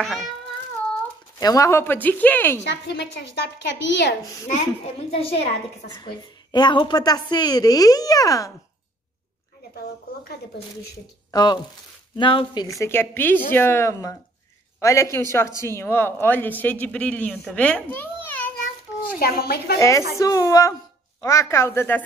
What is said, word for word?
É uma roupa de quem? Já prima te ajudar, porque a Bia, né, é muito exagerada com essas coisas. É a roupa da sereia? Ah, dá pra ela colocar depois o vestido. Ó, não, filho, isso aqui é pijama. Olha aqui o shortinho, ó. Olha, cheio de brilhinho, tá vendo? Acho que é a mamãe que vai É sua. Ó a cauda da